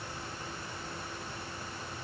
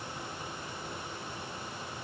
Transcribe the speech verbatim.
(no speech)